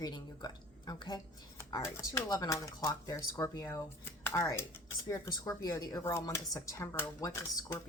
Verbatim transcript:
treating you good. Okay. All right. two eleven on the clock there, Scorpio. All right. Spirit for Scorpio, the overall month of September. What does Scorpio